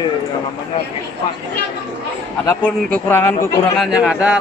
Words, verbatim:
Adapun kekurangan-kekurangan yang ada